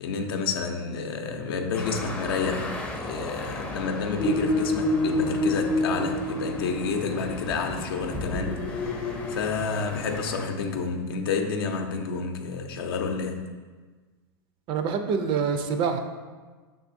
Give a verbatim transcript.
إن أنت مثلًا ما يبقاش جسمك مريّح، آآ لمّا الدم بيجري في جسمك بيبقى تركيزك أعلى، يبقى إنتاجيتك بعد كده أعلى في شغلك كمان، فباحب الصراحة البينج بونج. أنت إيه الدنيا مع البينج بونج شغّال والّا إيه؟ أنا باحب ال السباحة.